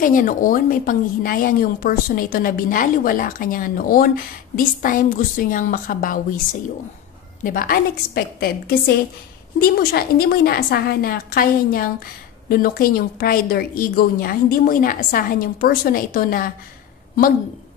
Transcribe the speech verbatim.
kanya noon, may panghihinayang yung person na ito na binaliwala kanya noon, this time gusto niyang makabawi sa'yo. Diba? Unexpected. Kasi hindi mo siya, hindi mo inaasahan na kaya niyang lunukin yung pride or ego niya. Hindi mo inaasahan yung person na ito na mag